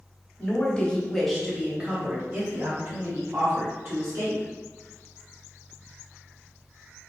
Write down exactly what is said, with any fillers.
Nor did he wish to be encumbered if the opportunity offered to escape.